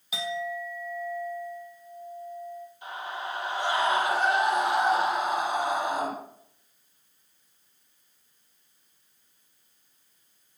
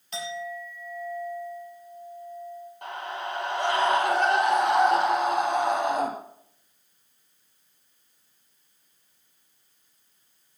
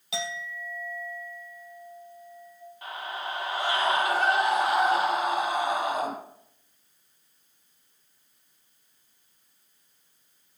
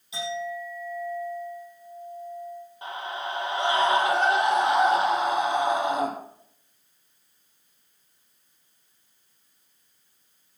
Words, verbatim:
(no speech)